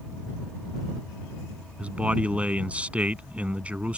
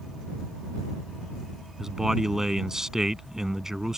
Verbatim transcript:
His body lay in state in the Jerusalem